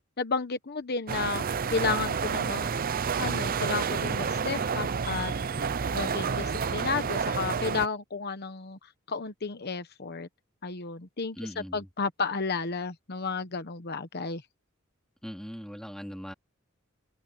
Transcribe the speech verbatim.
Nabanggit mo din na kailangan ko namang ano, kailangan ko din mag-step up at maging disiplinado saka kailangan ko nga ng kaunting effort, ayun. Thank you sa Mm. pagpapaalala ng mga gano'ng bagay. Mm, walang anuman.